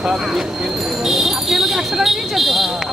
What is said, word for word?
আপনি আমাকে একশো টাকা দিয়েছেন তো?